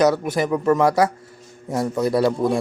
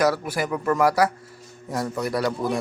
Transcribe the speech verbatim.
Shoutout po sa inyo, Permata. Yan, pakita lang po natin.